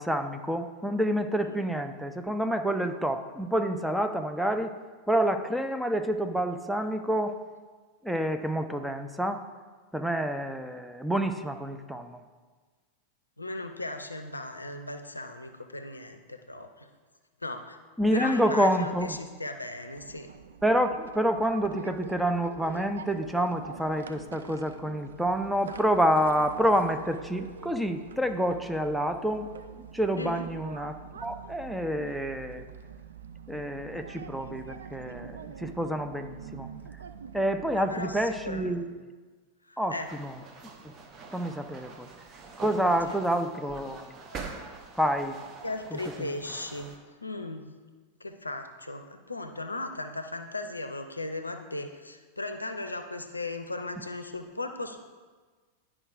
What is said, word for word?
balsamico non devi mettere più niente, secondo me quello è il top, un po' di insalata magari, però la crema di aceto balsamico eh, che è molto densa, per me è buonissima con il tonno. A me non piace il, ba- il balsamico per niente proprio. No, Mi rendo però conto, che ci stia bene, sì. però, però quando ti capiterà nuovamente, diciamo, e ti farai questa cosa con il tonno, prova, prova a metterci così tre gocce al lato, ce lo bagni un attimo e, e- e ci provi perché si sposano benissimo. E poi altri pesci, ottimo, fammi sapere poi. Cosa, cos'altro fai con Altri questi ingredienti? pesci. Mm, che faccio? Appunto, non ho tanta fantasia, lo chiedevo a te, però intanto che ho queste informazioni sul polpo